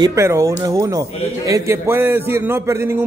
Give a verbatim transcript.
Sí, pero uno es uno. El que puede decir no perdí ningún